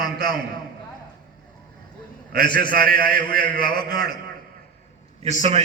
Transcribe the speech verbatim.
मानता हूं। ऐसे सारे आए हुए अभिभावकगण इस समय